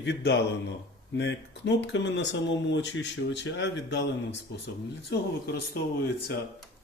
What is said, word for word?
віддалено. Не кнопками на самому очищувачі, а віддаленим способом. Для цього використовується